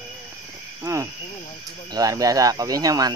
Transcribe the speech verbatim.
Hmm. Luar biasa, kopinya mantap.